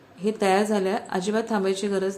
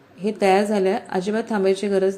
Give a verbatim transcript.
हे तयार झालं, अजिबात थांबायची गरज